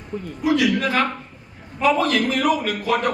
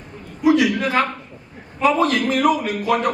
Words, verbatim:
ผู้หญิงนะครับพอผู้หญิงมีลูกหนึ่งคนจะ